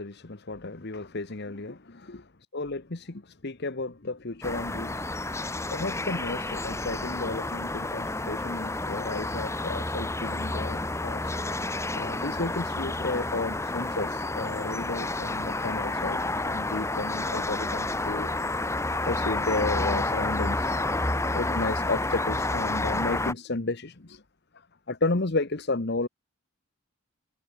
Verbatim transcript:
resistance what uh, we were facing earlier. So let me see, speak about the future on this. One of the most exciting developments in transportation is what I call self-driving cars. These vehicles use their own sensors, uh, radars, and cameras, and they can monitor the space, perceive their uh, surroundings, recognize obstacles, and uh, make instant decisions. Autonomous vehicles are no